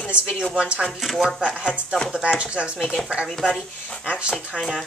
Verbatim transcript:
this video one time before, but I had to double the batch because I was making it for everybody. I actually kind of